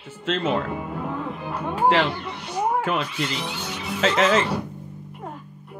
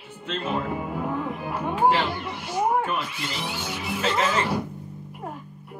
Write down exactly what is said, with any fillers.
Just three more. Down. Come on, kitty. Hey, hey, hey.